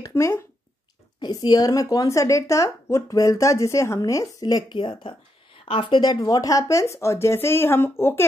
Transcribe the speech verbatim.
में इस ईयर में कौन सा डेट था, वो ट्वेल्व था जिसे हमने सिलेक्ट किया था। आफ्टर दैट व्हाट हैपेंस, और जैसे ही हम ओके